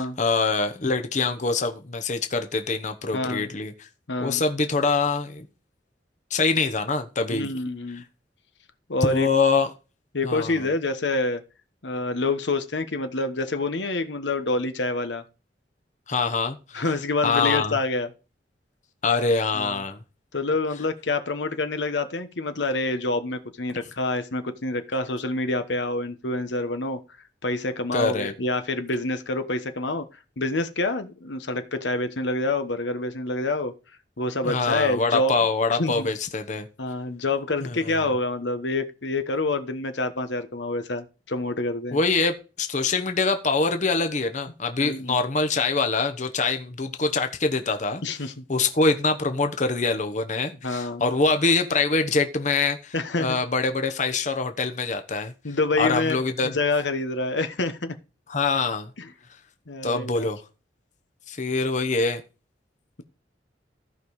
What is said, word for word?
अ, लड़कियां को सब मैसेज करते थे हाँ इनअप्रोप्रिएटली। वो हाँ। सब भी थोड़ा सही नहीं था ना तभी। हम्म। तो और एक एक और चीज है, हाँ। जैसे अ, लोग सोचते हैं कि मतलब जैसे वो नहीं है एक मतलब डॉली चाय वाला। हाँ हाँ उसके बाद बिल गेट्स आ हाँ। गया। अरे हाँ। हाँ। तो लोग मतलब क्या प्रमोट करने लग जाते हैं कि मतलब अरे जॉब में कुछ नहीं रखा, इसमें कुछ नहीं रखा, सोशल मीडिया पे आओ, इन्फ्लुएंसर बनो, पैसे कमाओ, करेक्ट। या फिर बिजनेस करो, पैसे कमाओ। बिजनेस क्या, सड़क पे चाय बेचने लग जाओ, बर्गर बेचने लग जाओ, वो सब अच्छा हाँ, है। वड़ा जॉब पाव वड़ा पाव बेचते थे। हाँ, जॉब करके क्या हाँ, होगा, मतलब ये ये करो और दिन में चार पांच हजार कमाओ, ऐसा प्रमोट करते हैं। वही है। सोशल मीडिया का पावर भी अलग ही है ना। अभी हम्म। नॉर्मल चाय वाला जो चाय दूध को चाट के देता था, उसको इतना प्रमोट कर दिया लोगों ने। हाँ। और वो अभी ये प्राइवेट जेट में बड़े बड़े फाइव स्टार होटल में जाता है। दुबई और हम में लोग इधर। जगह खरीद रहा है। हाँ। तो अरे अब यार। बोलो। फिर वही है।